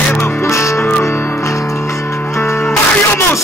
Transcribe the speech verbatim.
(no speech)